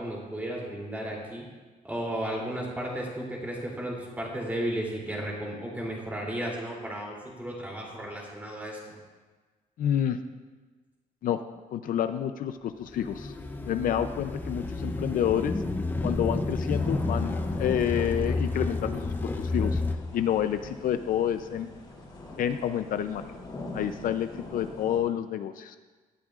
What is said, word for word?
nos pudieras brindar aquí, o algunas partes tú que crees que fueron tus partes débiles y que, o que mejorarías, ¿no? Para un futuro trabajo relacionado a esto. Mm, no, controlar mucho los costos fijos. Me he dado cuenta que muchos emprendedores, cuando van creciendo, van eh, incrementando sus costos fijos. Y no, el éxito de todo es en, en aumentar el margen. Ahí está el éxito de todos los negocios.